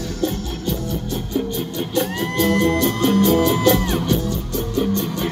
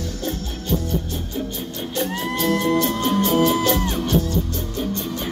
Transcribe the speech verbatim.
(no speech)